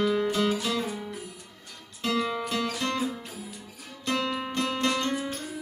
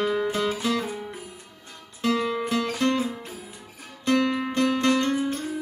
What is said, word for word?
(no speech)